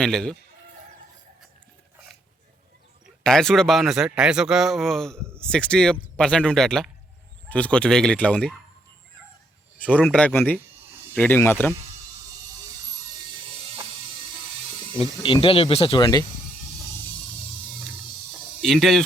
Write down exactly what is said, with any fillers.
ఏం లేదు. టైర్స్ కూడా బాగున్నాయి సార్. టైర్స్ ఒక సిక్స్టీ పర్సెంట్ ఉంటాయి అట్లా. చూసుకోవచ్చు వెహికల్ ఇట్లా ఉంది. షోరూమ్ ట్రాక్ ఉంది. రీడింగ్ మాత్రం ఇంటీరియర్ చూపిస్తా చూడండి. ఇంటీరియర్